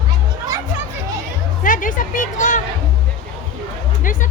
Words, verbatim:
Dad, there's a pig, oh! There's a